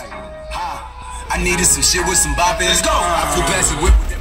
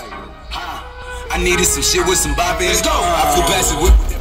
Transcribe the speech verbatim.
I needed some shit with some bop in it. I flew past it with